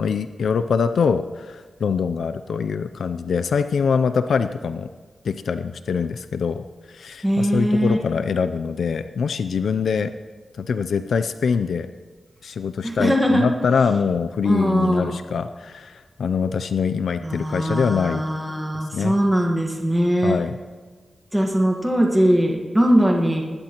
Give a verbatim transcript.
ヨーロッパだとロンドンがあるという感じで、最近はまたパリとかもできたりもしてるんですけど、へまあ、そういうところかえ。ら選ぶので、もし自分で例えば絶対スペインで仕事したいってなったら、もうフリうーになるしん。か、あの私の今行ってる会社ではないでああ、すね。そうなんですはね。い。じゃあその当時、ロンドンに